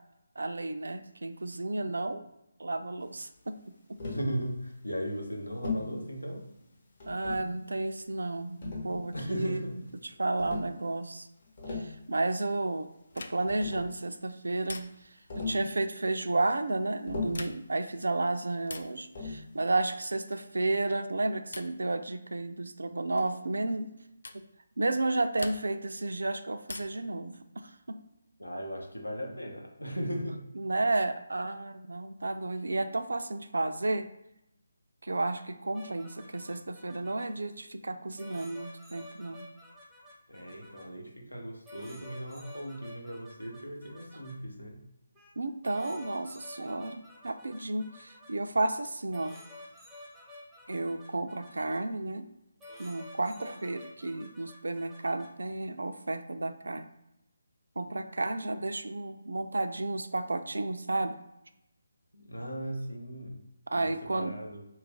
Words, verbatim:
a lei, né? De quem cozinha não lava a louça. E aí você não lava a louça, então? Ah, não tem isso não. Vou aqui te falar um negócio. Mas eu tô planejando sexta-feira. Eu tinha feito feijoada, né? Aí fiz a lasanha hoje. Mas acho que sexta-feira, lembra que você me deu a dica aí do estrogonofe? Mesmo, mesmo eu já tendo feito esses dias, acho que eu vou fazer de novo. Ah, eu acho que vale a pena. Né? Ah, não, tá doido. E é tão fácil de fazer que eu acho que compensa, porque sexta-feira não é dia de ficar cozinhando muito tempo, não. É, então, além de ficar gostoso, também é uma pontinha pra você, porque é simples, né? Então, nossa senhora, rapidinho. E eu faço assim, ó. Eu compro a carne, né? Na quarta-feira, que no supermercado tem a oferta da carne. Compro a carne, já deixo montadinho os pacotinhos, sabe? Ah, sim. Aí quando,